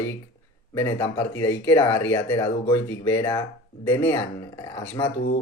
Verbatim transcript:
benetan partida ikeragarria atera du goitik behera, denean asmatu